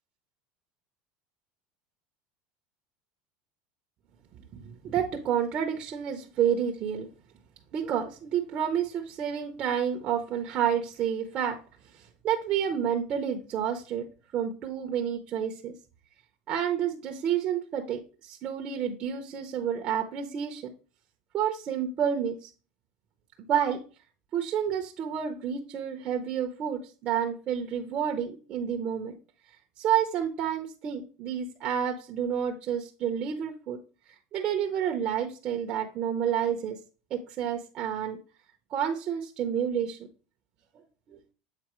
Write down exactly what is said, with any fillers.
That contradiction is very real because the promise of saving time often hides the fact that we are mentally exhausted from too many choices. And this decision fatigue slowly reduces our appreciation for simple meals while pushing us toward richer, heavier foods that feel rewarding in the moment. So I sometimes think these apps do not just deliver food, they deliver a lifestyle that normalizes excess and constant stimulation.